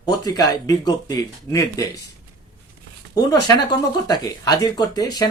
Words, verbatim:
পত্রিকায় বিজ্ঞপ্তির নির্দেশ। পূর্ণ সেনা কর্মকর্তাকে হাজির করতে